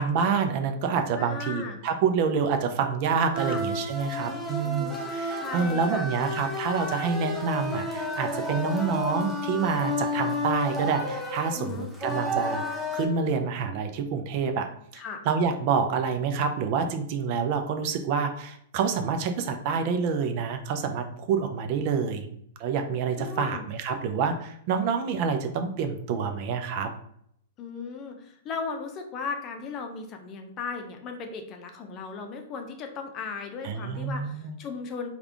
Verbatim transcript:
ทางบ้าน อันนั้นก็อาจจะ บางที ถ้าา พูดเร็ว ๆ อาจจะฟังยาก อะไรอย่างงี้ ใช่ไหมครับ อืม ใช่เออ แล้วคแบ่บเนี้ะ ยครับ ถ้าเราจะให้แนะนำอะ อาจจะเป็นน้อง ๆ ที่มาจากทางใต้ก็ได้ ถ้าสมมุติกำลังจะขึ้นมาเรียนมหาลัยที่กรุงเทพอะ ค่ะ เราอยากบอกอะไรไหมครับ? หรือว่าจริง ๆ แล้วเราก็รู้สึกว่า เขาสามารถใช้ภาษาใต้ได้เลยนะ เขาสามารถพูดออกมาได้เลย เราอยากมีอะไรจะฝากไหมครับ? หรือว่าน้อง ๆ มีอะไรจะต้องเตรียมตัวไหมอะครับ? อืม เราอะรู้สึกว่า การที่เรามีสำเนียงใต้ อย่างเงี้ย มันเป็นเอกลักษณ์ของเรา เราไม่ควรที่จะต้องอายด้วยอความที่ว่า า ชุมชน